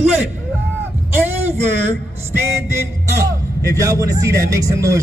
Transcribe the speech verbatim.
Flip over, standing up. If y'all want to see that, make some noise.